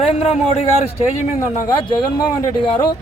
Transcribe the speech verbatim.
నరేంద్ర మోడీ గారు స్టేజ్ మీద ఉండగా జగన్మోహన్ రెడ్డి గారు